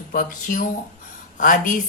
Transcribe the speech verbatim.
पक्षियों आदि